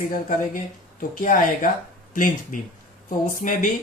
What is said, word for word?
Consider करेंगे तो क्या आएगा, प्लिंथ बीम। तो उसमें भी